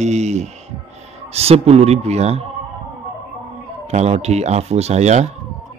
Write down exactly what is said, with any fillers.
sepuluh ribu ya kalau di A V O saya.